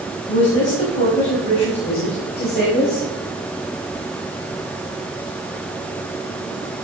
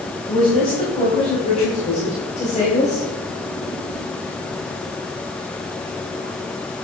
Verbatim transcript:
Was this the purport of Richard's visit, to say this?